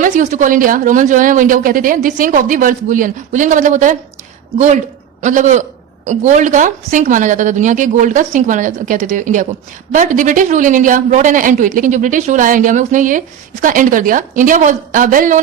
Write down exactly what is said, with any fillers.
Romans used to call India, Romans जो है वो इंडिया को कहते थे the sink of the world's Boolean. Boolean का मतलब होता है गोल्ड, मतलब गोल्ड का सिंक माना जाता था, दुनिया के गोल्ड का सिंक माना जाता, कहते थे इंडिया को। But the British rule in India brought N and to it, लेकिन जो ब्रिटिश रूल आया इंडिया में उसने ये इसका एंड कर दिया। India was well known